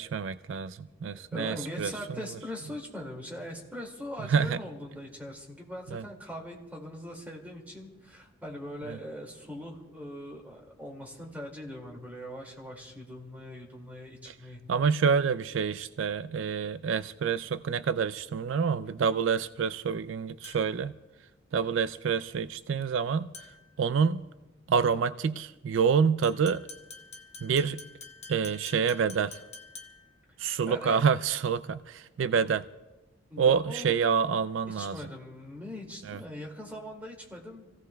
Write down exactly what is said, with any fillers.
İçmemek lazım. Es- Ne Ya ben geç espresso saatte ne var? espresso içmedim. İşte espresso acelem olduğunda içersin ki ben Ben zaten kahvenin tadını da sevdiğim için hani böyle evet. e, sulu e, olmasını tercih ediyorum. Hani böyle yavaş yavaş yudumlaya yudumlaya içmeyi. Ama şöyle bir şey işte e, espresso ne kadar içtim bilmiyorum ama bir double espresso bir gün git söyle. Double espresso içtiğin zaman onun aromatik yoğun tadı bir e, şeye bedel. Sulu Evet. kahve, sulu kahve bir bedel. O Double şeyi al- alman lazım. içmedim. Ne içtim? Evet. Yani yakın zamanda içmedim.